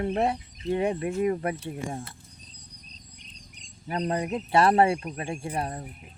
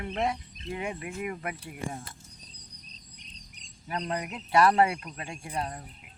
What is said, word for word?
இதை விரிவுபடுத்திக்கிறோம். நம்மளுக்கு தாமரைப்பூ கிடைக்கிற அளவுக்கு